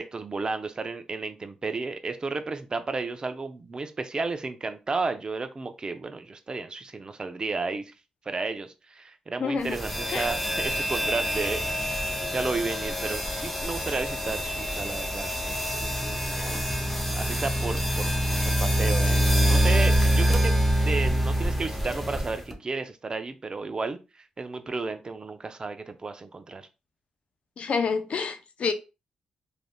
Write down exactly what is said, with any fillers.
insectos volando, estar en, en la intemperie, esto representaba para ellos algo muy especial, les encantaba. Yo era como que, bueno, yo estaría en Suiza y no saldría ahí si fuera ellos. Era muy interesante esa- ese contraste, ¿eh? Ya lo vi venir, pero sí me gustaría visitar Suiza, la verdad. Es, es genial. Así sea por, por, por paseo, ¿eh? No sé, yo creo que eh, no tienes que visitarlo para saber que quieres estar allí, pero igual es muy prudente, uno nunca sabe qué te puedas encontrar. Sí,